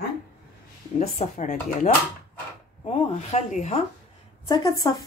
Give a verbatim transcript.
نصفر هادي يلا وغنخليها حتى كتصفر